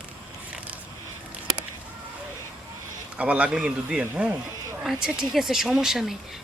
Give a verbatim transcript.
আবার লাগলে কিন্তু দিয়েন। হ্যাঁ আচ্ছা ঠিক আছে, সমস্যা নেই।